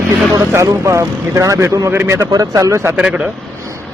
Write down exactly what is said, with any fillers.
तिथं थोडं चालून मित्रांना भेटून वगैरे मी आता परत चाललोय साताऱ्याकडं.